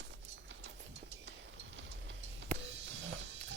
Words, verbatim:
(no speech)